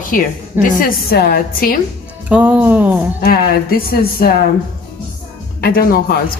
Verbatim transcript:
Here, mm. this is uh, Tim. Oh. Uh, this is, um, I don't know how it's